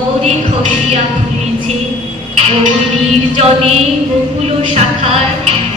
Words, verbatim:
গৌরী খবিরিয়া ফুলিছে ও নির্জনে বকুল শাখার